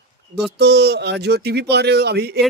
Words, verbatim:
दोस्तों जो टीवी पर अभी